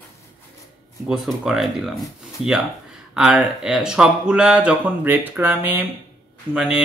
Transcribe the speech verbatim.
গোসল করাই দিলাম। ইয়া আর সবগুলা যখন ব্রেড ক্রামে মানে